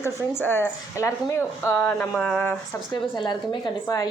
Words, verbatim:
friends எல்லாருக்குமே நம்ம subscribers எல்லாருக்குமே கண்டிப்பாக